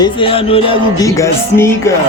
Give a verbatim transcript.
Ese ano langu giga sneaker.